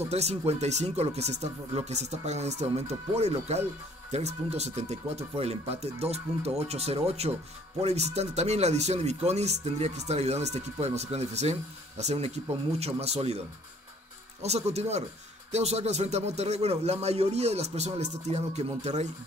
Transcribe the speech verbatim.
tres cincuenta y cinco lo que se está lo que se está pagando en este momento por el local, tres punto setenta y cuatro por el empate, dos punto ochocientos ocho por el visitante. También la adición de Viconis tendría que estar ayudando a este equipo de Mazatlán F C a ser un equipo mucho más sólido. Vamos a continuar. Tenemos Atlas frente a Monterrey. Bueno, la mayoría de las personas le está tirando que Monterrey